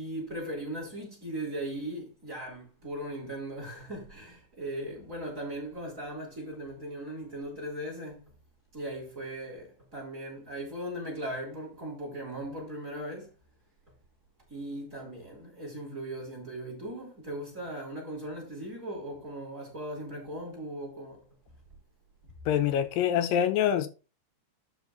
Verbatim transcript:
y preferí una Switch y desde ahí ya puro Nintendo. eh, bueno, también cuando estaba más chico también tenía una Nintendo tres D S y ahí fue también, ahí fue donde me clavé por, con Pokémon por primera vez y también eso influyó, siento yo. ¿Y tú? ¿Te gusta una consola en específico o como has jugado siempre en compu o como? Pues mira que hace años